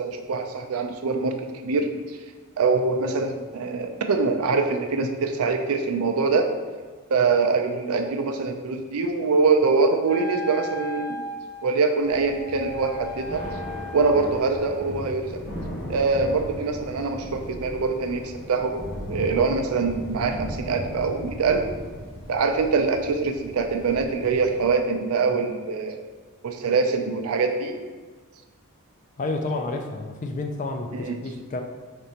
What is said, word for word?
اشوف واحد صاحبي عنده سوبر ماركت كبير، او مثلا آه، عارف ان في ناس بترسى عليه كتير في الموضوع ده، فاديله مثلا الفلوس دي وهو يدور وليه نسبه مثلا وليكن ايا كان اللي هو حددها، وانا برضه هسرق وهو هيرزق. آه برضه في مثلا انا مشروع في دماغي برضه كان الميكس بتاعه، آه، لو انا مثلا معايا خمسين ألف او مية ألف، عارف انت الاكسسوارز بتاعت البنات اللي هي الخواتم بقى وال- والسلاسل والحاجات دي. ايوه طبعا عارفها، مفيش بنت طبعا ما بتشتريش الكارت.